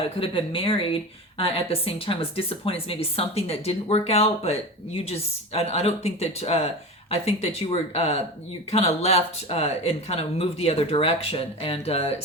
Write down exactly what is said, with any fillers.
could have been married uh, at the same time, was disappointed. It's maybe something that didn't work out, but you just, I, I don't think that, uh, I think that you were, uh, you kind of left uh, and kind of moved the other direction. And uh,